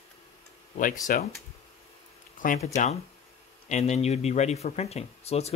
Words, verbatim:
like so, clamp it down, and then you would be ready for printing. So let's go